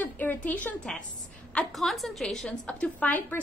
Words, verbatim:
irritation tests at concentrations up to five percent